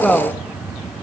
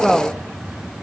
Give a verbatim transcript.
Go.